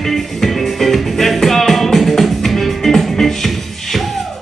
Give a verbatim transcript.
(no speech)